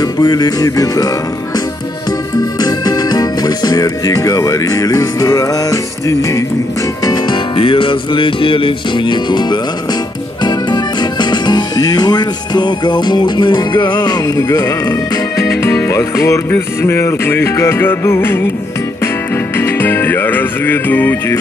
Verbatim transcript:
были не беда. Мы смерти говорили здрасте и разлетелись в никуда. И у истока мутный Ганга под хор бессмертных какаду. Я разведу тебя.